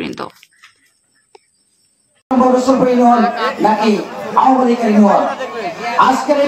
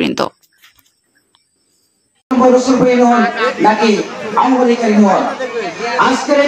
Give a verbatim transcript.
বৃন্দ নাকি আওয়ামী লীগের আজকের